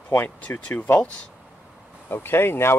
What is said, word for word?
point two two volts. Okay, now